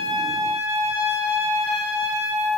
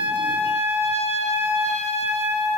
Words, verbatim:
(no speech)